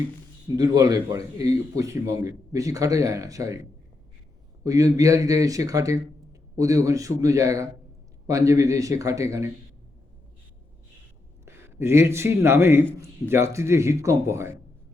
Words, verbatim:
দুর্বল হয়ে পড়ে এই পশ্চিমবঙ্গে, বেশি খাটা যায় না শারীরিক। ওই জন্য বিহারিদের এসে খাটে, ওদের ওখানে শুকনো জায়গা, পাঞ্জাবিদের এসে খাটে এখানে। রেড সির নামে যাত্রীদের হৃদকম্প হয়।